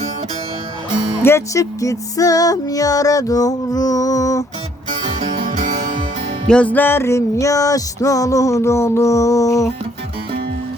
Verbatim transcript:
Geçip gitsem yara doğru, gözlerim yaş dolu dolu.